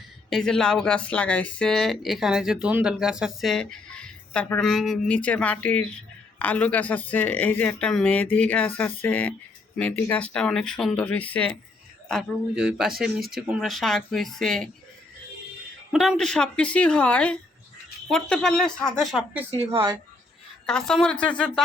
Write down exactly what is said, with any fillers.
এই যে লাউ গাছ লাগাইছে, এখানে যে ধুন্দল গাছ আছে, তারপরে নিচে মাটির আলু গাছ আছে, এই যে একটা মেথি গাছ আছে, মেথি গাছটা অনেক সুন্দর হয়েছে। তারপর ওই যে ওই পাশে মিষ্টি কুমড়া শাক হয়েছে। মোটামুটি সব কিছুই হয়, করতে পারলে সাদা সব কিছুই হয়। কাঁচামরিচের যে